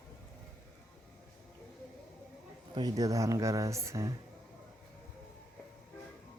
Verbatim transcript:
পাশে দিয়ে ধান গাড়া আছে।